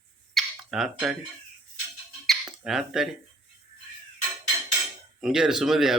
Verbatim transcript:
ஆத்தாடி ஆத்தாடி இங்கே ஒரு சுமதி